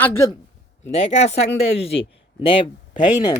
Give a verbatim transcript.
악은 내가 상대해주지. 내 배는